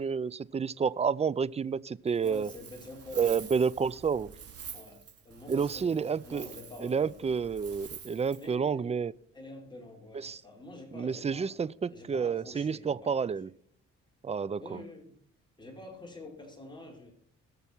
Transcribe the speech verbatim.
Euh, C'était l'histoire. Avant Breaking Bad, c'était euh, euh, Better Call Saul. Elle aussi, elle est un peu, elle est un peu, elle est un peu longue, mais, mais, c'est mais c'est juste un truc, euh, c'est une histoire parallèle. Ah, Oui, d'accord. oui, oui. J'ai pas accroché au personnage.